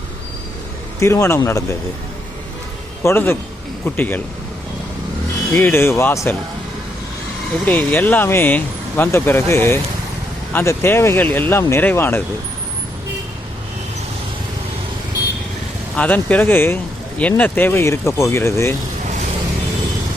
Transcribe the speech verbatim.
திருமணம் நடந்தது, குழந்தை குட்டிகள், வீடு வாசல், இப்படி எல்லாமே வந்த பிறகு அந்த தேவைகள் எல்லாம் நிறைவானது. அதன் பிறகு என்ன தேவை இருக்க போகிறது?